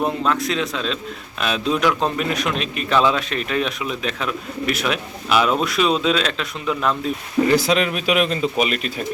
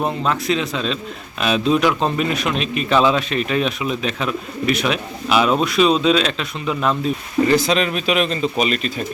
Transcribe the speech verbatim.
এবং মাক্সি রেসারের দুইটার কম্বিনেশনে কি কালার আসে এটাই আসলে দেখার বিষয়। আর অবশ্যই ওদের একটা সুন্দর নাম দিই, রেসারের ভিতরেও কিন্তু কোয়ালিটি থাকে।